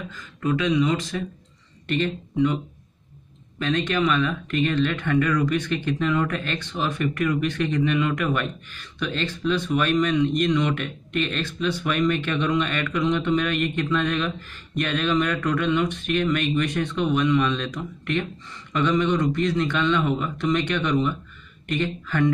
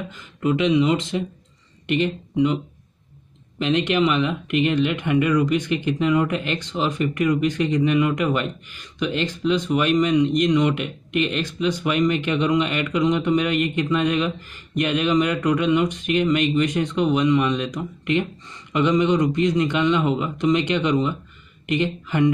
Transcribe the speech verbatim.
Total notes है, ठीक है। नो मैंने क्या माना, ठीक है, लेट हंड्रेड रुपीज़ के कितने नोट है एक्स और फिफ्टी रुपीज़ के कितने नोट है वाई। तो एक्स प्लस वाई में ये नोट है, ठीक है, एक्स प्लस वाई में क्या करूँगा ऐड करूँगा तो मेरा ये कितना आ जाएगा, ये आ जाएगा मेरा टोटल नोट्स, ठीक है। मैं इक्वेशन इसको वन मान लेता हूँ, ठीक है। अगर मेरे को रुपीज़ निकालना होगा तो मैं क्या करूँगा, ठीक है, हंड्रेड